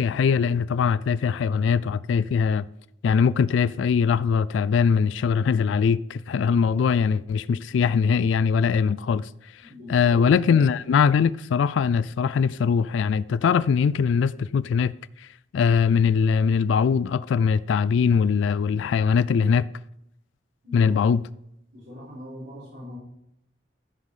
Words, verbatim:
سياحية، لأن طبعا هتلاقي فيها حيوانات وهتلاقي فيها، يعني ممكن تلاقي في أي لحظة تعبان من الشجرة نازل عليك. فالموضوع يعني مش مش سياحي نهائي يعني، ولا آمن خالص. آه ولكن مع ذلك الصراحة أنا الصراحة نفسي أروح. يعني أنت تعرف إن يمكن الناس بتموت هناك آه من ال- من البعوض أكتر من التعابين وال- والحيوانات اللي هناك، من البعوض. بصراحة أنا أول مرة أسمع عنه.